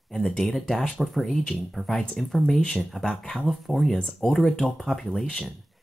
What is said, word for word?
And the Data Dashboard for Aging provides information about California's older adult population